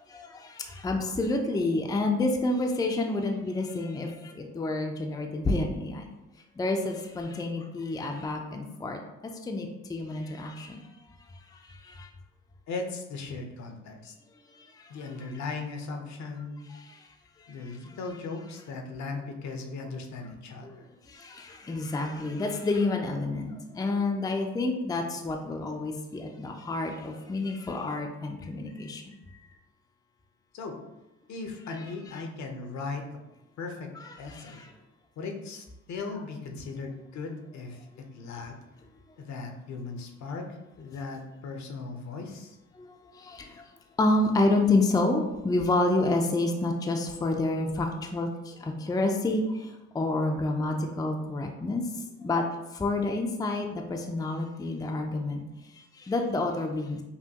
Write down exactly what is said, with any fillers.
Absolutely. And this conversation wouldn't be the same if it were generated by an A I. There is a spontaneity, a back and forth that's unique to human interaction. It's the shared context, the underlying assumption, the little jokes that land because we understand each other. Exactly. That's the human element. And I think that's what will always be at the heart of meaningful art and communication. So, if an A I can write a perfect essay, would it still be considered good if it lacked that human spark, that personal voice? Um, I don't think so. We value essays not just for their factual accuracy or grammatical correctness, but for the insight, the personality, the argument that the author brings